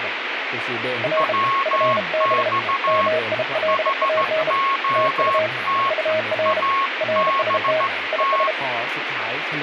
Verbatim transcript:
คือคือเดินทุกวันนะเดินแบบเหมือนเดินทุกวันแล้วก็แบบมันก็เกิดคำถามว่าแบบทำไปทำไมทำไปเพื่ออะไรพอสุดท้าย